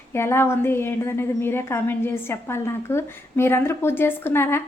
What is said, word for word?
ఎలా ఉంది ఏంటిదనేది మీరే కామెంట్ చేసి చెప్పాలి నాకు. మీరందరూ పూజ చేసుకున్నారా?